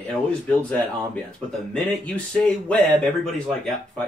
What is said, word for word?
It always builds that ambiance. But the minute you say web, everybody's like, yeah, fight.